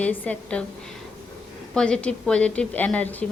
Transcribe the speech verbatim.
একটা positive positive energy